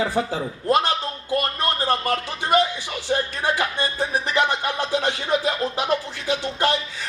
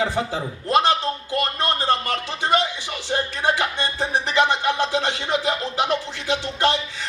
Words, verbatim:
ፈጠሩ ወናቱን ኮኞን ረማርቱት በ ኢሶ ሰግደ ከነንተ እንደገና ቃላተ ነሽሎተ ኡንዳኖ ፉሽተ ቱካይ